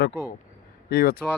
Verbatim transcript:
వరకు ఈ ఉత్సవాలు